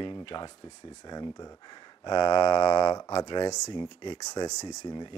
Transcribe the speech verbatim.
injustices and uh, uh, addressing excesses in,